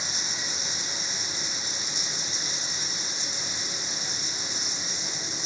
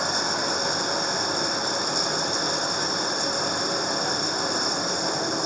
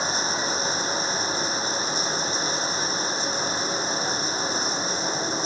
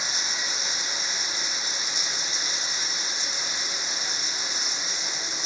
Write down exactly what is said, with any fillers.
(no speech)